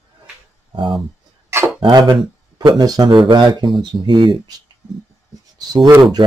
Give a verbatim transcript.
Um, I've been putting this under a vacuum and some heat. It's, it's a little dry.